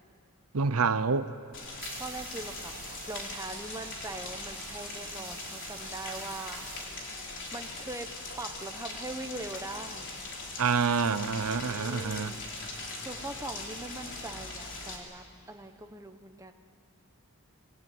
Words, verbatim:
รองเท้าพ่อแม่ซื้อหรอกค่ะรองเท้านี่มั่นใจว่ามันใช่แน่นอนเพราะจำได้ว่ามันเคยปรับแล้วทำให้วิ่งเร็วได้อ่าอ่าอ่าอ่าส่วนข้อสองนี่ไม่มั่นใจอะสายลับอะไรก็ไม่รู้เหมือนกัน